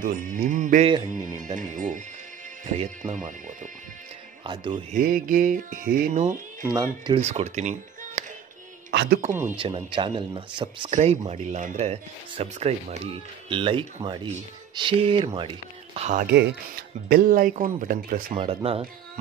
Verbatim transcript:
ಅದು ನಿಂಬೆ ಹಣ್ಣಿನಿಂದ ನೀವು ಪ್ರಯತ್ನ ಮಾಡ್ಬೋದು. ಅದು ಹೇಗೆ ಏನು ನಾನು ತಿಳಿಸ್ಕೊಡ್ತೀನಿ. ಅದಕ್ಕೂ ಮುಂಚೆ ನನ್ನ ಚಾನಲ್ನ ಸಬ್ಸ್ಕ್ರೈಬ್ ಮಾಡಿಲ್ಲ ಅಂದರೆ ಸಬ್ಸ್ಕ್ರೈಬ್ ಮಾಡಿ, ಲೈಕ್ ಮಾಡಿ, ಶೇರ್ ಮಾಡಿ, ಹಾಗೆ ಬೆಲ್ ಐಕಾನ್ ಬಟನ್ ಪ್ರೆಸ್ ಮಾಡೋದನ್ನ